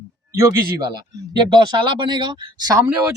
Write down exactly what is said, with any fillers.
योगी जी वाला, ये गौशाला बनेगा। सामने वो